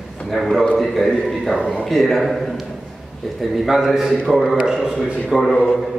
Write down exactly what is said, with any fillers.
neurótica, elíptica, como quieran. Este, mi madre es psicóloga, yo soy psicólogo.